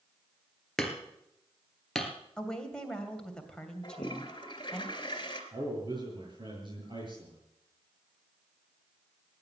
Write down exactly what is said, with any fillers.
Away they rattled with a parting cheer, and I want to visit my friends in Iceland.